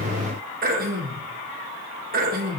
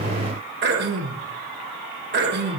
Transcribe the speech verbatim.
(no speech)